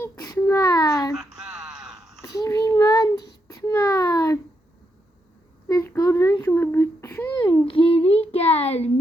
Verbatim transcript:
Hitman. T V-man Hitman. Biz gördüğünüz gibi bütün geri gelmiş.